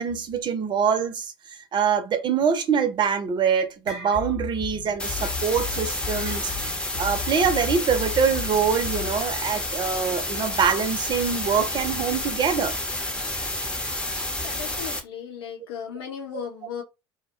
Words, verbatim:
which involves uh, the emotional bandwidth, the boundaries, and the support systems uh, play a very pivotal role, you know, at uh, you know balancing work and home together. Yeah, definitely. Like uh, many work,